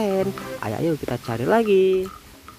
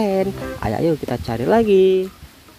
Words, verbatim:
Ayo, ayo kita cari lagi.